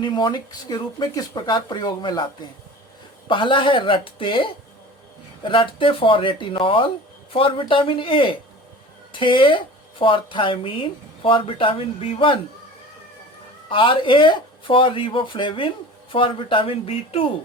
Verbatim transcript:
Mnemonics के रूप में किस प्रकार प्रयोग में लाते हैं। पहला है रटते, रटते for retinol for vitamin A, थे for thymine for vitamin B one, R A for riboflavin for vitamin B to,